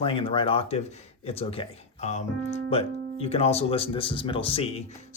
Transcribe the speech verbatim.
playing in the right octave, it's okay. Um, but you can also listen, this is middle C.